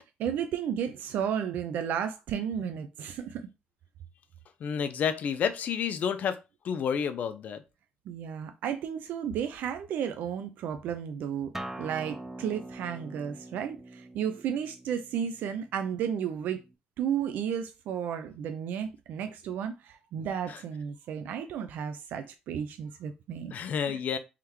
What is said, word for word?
Everything gets solved in the last ten minutes. Mm, exactly. Web series don't have to worry about that. Yeah, I think so. They have their own problem though, like cliffhangers, right? You finish the season and then you wait two years for the ne- next one. That's insane. I don't have such patience with me. Yeah.